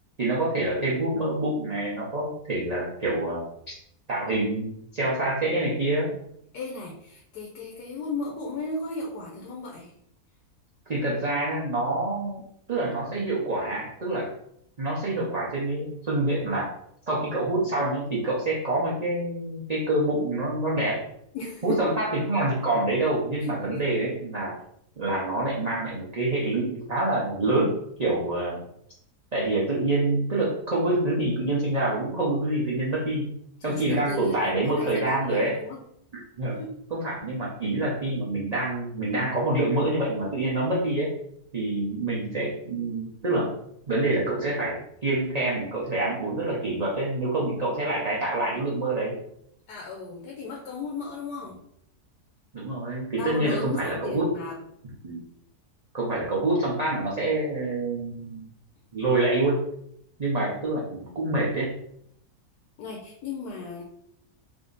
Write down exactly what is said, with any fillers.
thì nó có thể là thêm hút mỡ bụng này, nó có thể là kiểu ờ, tạo hình treo xa trễ này kia. Ê này, cái cái cái hút mỡ bụng ấy nó có hiệu quả thật không vậy? Thì thật ra nó, tức là nó sẽ hiệu quả, tức là nó sẽ hiệu quả trên cái phương diện là sau khi cậu hút xong ấy, thì cậu sẽ có một cái cái cơ bụng nó nó đẹp. Hút xong phát thì không làm gì còn đấy đâu, nhưng mà vấn đề đấy là là nó lại mang lại một cái hệ lụy khá là lớn, kiểu ờ, tại vì tự nhiên, tức là không có thứ gì tự nhiên sinh ra và cũng không có thứ gì tự nhiên mất đi, trong khi nó đang tồn tại đấy một Không phải thời là gian tự rồi nhiên ấy. đúng không? Ừ. Không phải, nhưng mà ý là khi mà mình đang mình đang có một lượng mỡ như vậy mà tự nhiên nó mất đi ấy, thì mình sẽ, tức là vấn đề là cậu sẽ phải kiêng khem, cậu sẽ ăn uống rất là kỷ luật ấy, nếu không thì cậu sẽ lại tái tạo lại cái lượng mỡ đấy. À ừ, thế thì mất công hút mỡ đúng không? Đúng rồi, thì tất Đau nhiên là không đớn phải là xong cậu thì hút. là Ừ. Không phải là cậu hút xong phát là nó sẽ ờ, lồi lại luôn, nhưng mà tức là cũng mệt đấy. này, nhưng mà